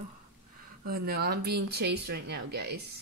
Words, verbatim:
Oh no, I'm being chased right now, guys.